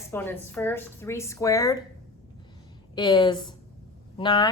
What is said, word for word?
Exponents first. Three squared is nine.